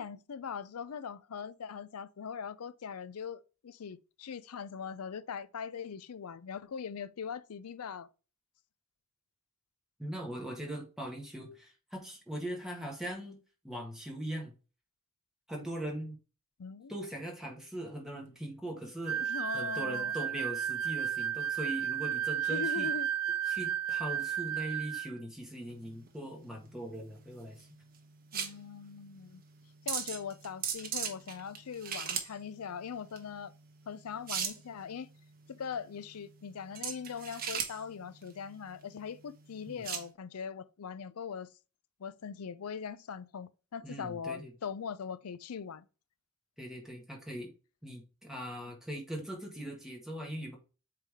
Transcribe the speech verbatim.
两次吧，我说那种很小很小时候，然后跟家人就一起聚餐什么的时候，就带带着一起去玩，然后也没有丢到基地吧。那我我觉得保龄球，它我觉得它好像网球一样，很多人嗯，都想要尝试，很多人听过，可是很多人都没有实际的行动。所以，如果你真正去去抛出那一粒球，你其实已经赢过蛮多人了，对我来说。嗯，像我觉得我找机会，我想要去玩看一下，因为我真的很想要玩一下，因为这个也许你讲的那个运动量不会到羽毛球这样嘛，而且还又不激烈哦，感觉我玩了过后我的我的身体也不会这样酸痛，那至少嗯，对我对周末的时候我可以去玩。对对对，它可以，你啊、可以跟着自己的节奏啊，因为羽毛